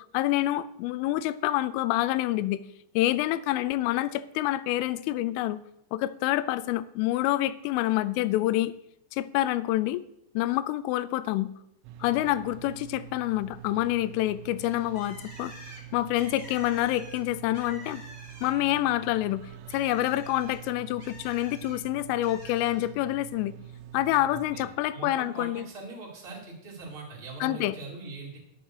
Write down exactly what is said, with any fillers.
అది నేను ను నువ్వు చెప్పావనుకో బాగానే ఉండిద్ది. ఏదైనా కానండి మనం చెప్తే మన పేరెంట్స్‌కి వింటారు. ఒక థర్డ్ పర్సన్ మూడో వ్యక్తి మన మధ్య దూరి చెప్పారనుకోండి, నమ్మకం కోల్పోతాము. అదే నాకు గుర్తొచ్చి చెప్పాననమాట. అమ్మ నేనిట్లా ఎక్కిచ్చానమ్మ వాట్సాప్. మా ఫ్రెండ్స్ ఎక్కేయమన్నారు ఎక్కించేసాను అంటే, మమ్మీ ఏం మాట్లాడలేదు. సరే ఎవరెవరి కాంటాక్ట్స్ ఉన్నాయో చూపిచ్చు అనింది. చూసింది. సరే ఓకేలే అని చెప్పి వదిలేసింది. అదే ఆ రోజు నేను మొత్తం చెప్పలేకపోయాననుకోండి కాంటాక్ట్స్ అన్నీ ఒకసారి చెక్ చేసారన్నమాట. అంతే. ఎవరెవరిచ్చారు? ఏంటి?